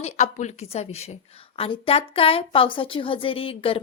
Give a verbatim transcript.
आणि आपुलकीचा विषय. आणि त्यात काय पावसाची हजेरी, गरम